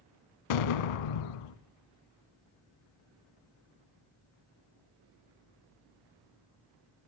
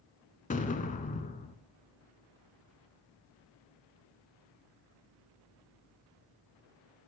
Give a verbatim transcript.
(no speech)